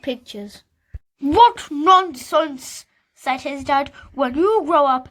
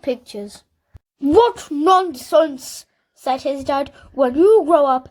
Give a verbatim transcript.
pictures. "What nonsense," said his dad. "When you grow up,